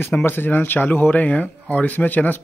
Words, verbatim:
इस नंबर से चैनल चालू हो रहे हैं और इसमें चैनल